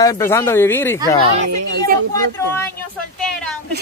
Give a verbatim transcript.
Empezando a vivir, hija. Ajá, hace que llevo cuatro años soltera.